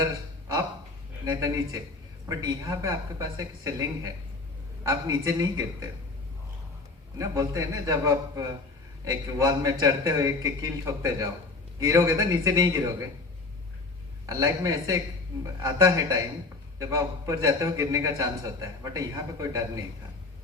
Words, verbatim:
आप नहीं तो नीचे, बट यहाँ पे आपके पास एक सीलिंग है, आप नीचे नहीं गिरते ना। बोलते हैं ना जब आप एक वॉल में चढ़ते हो एक कील ठोकते जाओ, गिरोगे तो नीचे नहीं गिरोगे। लाइफ में ऐसे आता है टाइम जब आप ऊपर जाते हो गिरने का चांस होता है, बट यहाँ पे कोई डर नहीं था।